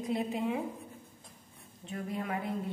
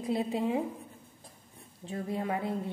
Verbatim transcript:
लिख लेते हैं जो भी हमारे